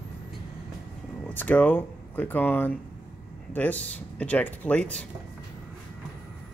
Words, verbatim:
Let's go. Click on this eject plate.